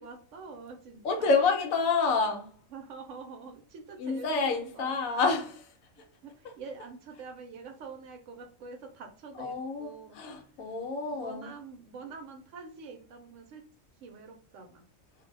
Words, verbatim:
맞다. 진짜. 어 대박이다. 진짜 인싸야 인싸. 얘 안 초대하면 얘가 서운해할 것 같고 해서 다 초대했고. 오. 머나 머나만 타지에 있다 보면 솔직히 외롭잖아.